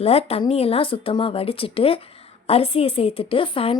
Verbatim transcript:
தண்ணியெல்லாம் சுத்தமாக வடிச்சிட்டு அரிசியை சேர்த்துட்டு ஃபேன்